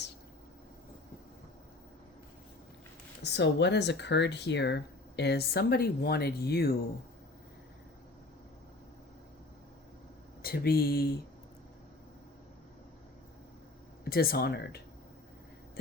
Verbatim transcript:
So what has occurred here is somebody wanted you to be dishonored.